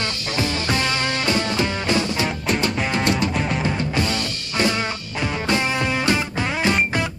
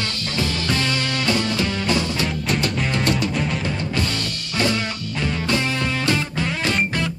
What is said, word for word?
(no speech)